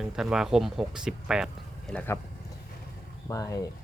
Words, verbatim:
ธันวาคมหกสิบแปดนี่แหละครับมาให้